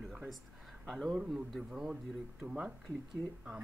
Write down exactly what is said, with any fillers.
le reste. Alors nous devrons directement cliquer en